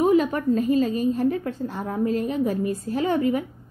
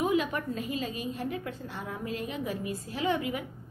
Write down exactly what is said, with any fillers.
लपट नहीं लगेंगी, हंड्रेड परसेंट आराम मिलेगा गर्मी से। Hello everyone,